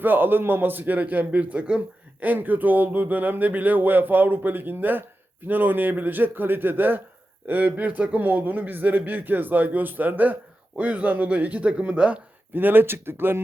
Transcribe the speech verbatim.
ve alınmaması gereken bir takım. En kötü olduğu dönemde bile UEFA Avrupa Ligi'nde final oynayabilecek kalitede bir takım olduğunu bizlere bir kez daha gösterdi. O yüzden dolayı iki takımı da finale çıktıklarını